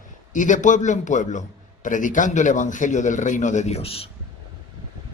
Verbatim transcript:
y de pueblo en pueblo, predicando el evangelio del reino de Dios.